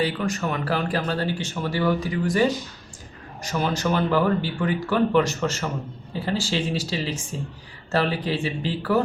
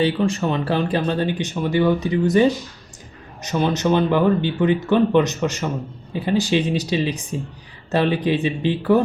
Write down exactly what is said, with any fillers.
এই কোণ সমান, কারণ কি আমরা জানি কি সমদ্বিবাহু ত্রিভুজের সমান সমান বাহুর বিপরীত কোণ পরস্পর সমান, এখানে সেই জিনিসটাই লিখছি। তাহলে কি এই যে বি কোণ